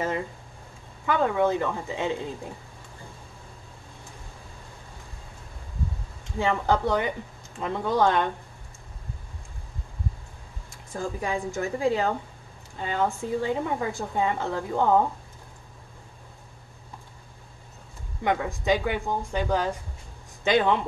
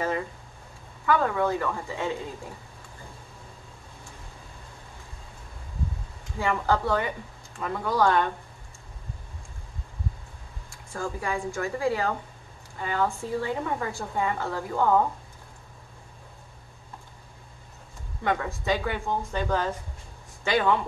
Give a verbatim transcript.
together. Probably really don't have to edit anything. Then I'm going to upload it. I'm going to go live. So I hope you guys enjoyed the video. And I'll see you later, my virtual fam. I love you all. Remember, stay grateful, stay blessed, stay humble.